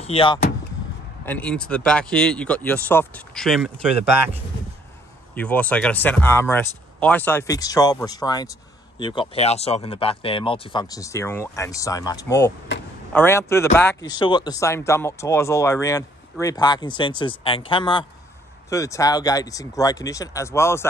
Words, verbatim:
here and into the back here. You've got your soft trim through the back. You've also got a center armrest, ISOFIX child restraints. You've got power stop in the back there, multifunction steering wheel, and so much more. Around through the back, you've still got the same Dunlop tyres all the way around, rear parking sensors and camera. Through the tailgate, it's in great condition, as well as that